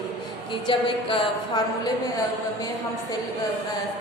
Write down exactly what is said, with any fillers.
कि जब एक फार्मूले में में हम सेल